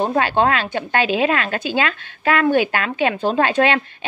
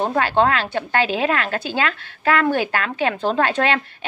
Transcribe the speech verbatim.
Số điện thoại có hàng chậm tay để hết hàng các chị nhá. K mười tám kèm số điện thoại cho em.